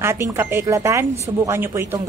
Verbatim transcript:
ating kape-eklatan, subukan nyo po itong